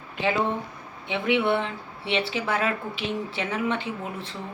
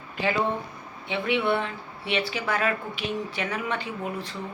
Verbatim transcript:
Hello everyone, હું H K Barad cooking ચેનલમાંથી બોલું છું.